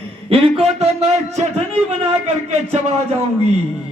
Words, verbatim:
इनको तो मैं चटनी बना करके चबा जाऊंगी।